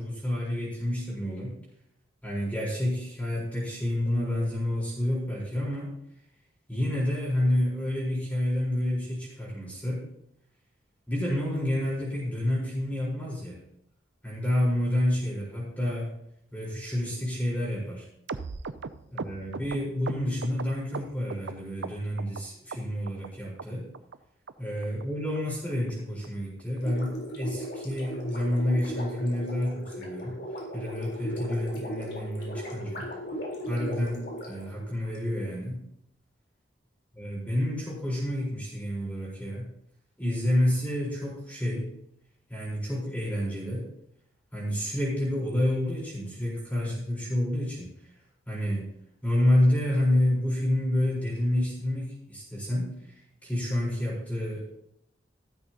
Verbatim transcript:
kokusu hale getirmiştir Nolan. Yani gerçek hayattaki şeyin buna benzeme olasılığı yok belki ama yine de hani öyle bir hikayeden böyle bir şey çıkarması. Bir de Nolan genelde pek dönem filmi yapmaz ya. Hani daha modern şeyler, hatta böyle fütüristik şeyler yapar. Ee, bir bunun dışında Dunkirk var herhalde böyle dönem dizi filmi olarak yaptı. Ee, öyle olması da benim çok hoşuma gitti. Ben eski zamanda geçen filmleri daha çok seviyorum. Böyle böyle kaliteli yönetmenlerden çıkınca harbiden e, hakkını veriyor yani. Ee, benim çok hoşuma gitmişti genel olarak ya. İzlemesi çok şey, yani çok eğlenceli. Hani sürekli bir olay olduğu için, sürekli karşılıklı bir şey olduğu için hani normalde hani bu filmi böyle derinleştirmek istesen ki şu anki yaptığı